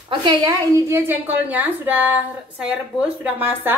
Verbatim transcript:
Oke ya, ini dia jengkolnya sudah saya rebus, sudah masak.